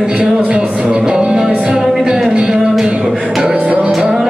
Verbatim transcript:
겨서 서로 너의 사람이 된다는 걸 널 더